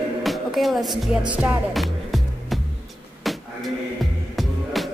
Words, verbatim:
Okay, let's get started.